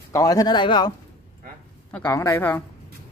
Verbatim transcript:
Còn ở Thinh ở đây phải không? Hả? Nó còn ở đây phải không?